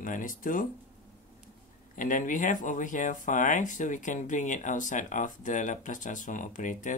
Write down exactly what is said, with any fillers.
minus two. And then we have over here five, so we can bring it outside of the Laplace transform operator.